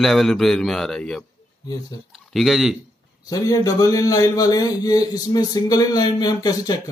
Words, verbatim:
Level repair में आ रहा है ये अब ये सर। ठीक है जी सर, ये डबल इन लाइन वाले ये इसमें सिंगल इन लाइन में हम कैसे चेक करें?